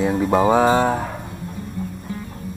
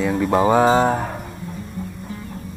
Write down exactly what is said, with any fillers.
Yang di bawah